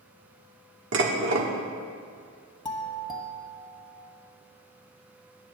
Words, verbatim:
(no speech)